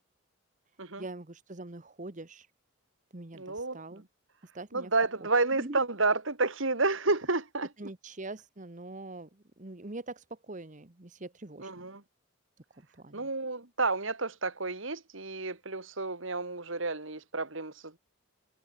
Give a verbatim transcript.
Мгм. Я ему говорю: "Что за мной ходишь? Ты меня Ну достал, д оставь ну меня в да, это покое". двойные стандарты такие, да? Это нечестно, но, м мне так спокойней, если я тревожная Мгм. в таком плане. Ну да, у меня тоже такое есть. И плюс у меня у мужа реально есть проблемы со